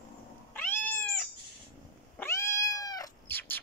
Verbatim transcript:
(no speech)